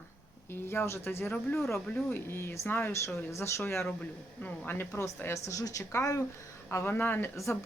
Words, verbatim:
І я вже тоді роблю, роблю і знаю, що, за що я роблю. Ну, а не просто я сижу, чекаю, а вона не,